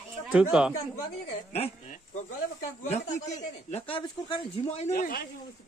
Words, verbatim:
Juga. Nah, lah kok wis kok karo jimo ino.